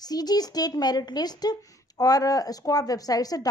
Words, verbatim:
सी जी state merit list और इसको आप वेबसाइट से